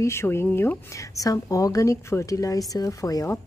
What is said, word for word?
be showing you some organic fertilizer for your